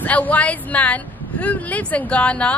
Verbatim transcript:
A wise man who lives in Ghana